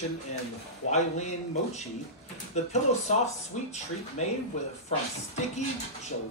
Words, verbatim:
and Huailin Mochi, the Pillow Soft Sweet Treat made with from sticky gelato.